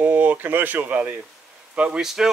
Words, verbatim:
or commercial value. But we still